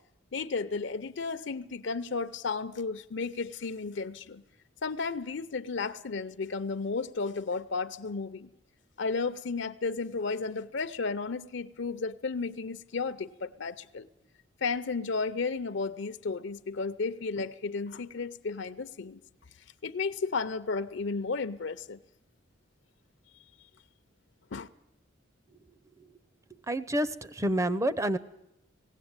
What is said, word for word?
Later, the editor synced the gunshot sound to make it seem intentional. Sometimes these little accidents become the most talked about parts of a movie. I love seeing actors improvise under pressure, and honestly, it proves that filmmaking is chaotic but magical. Fans enjoy hearing about these stories because they feel like hidden secrets behind the scenes. It makes the final product even more impressive. I just remembered another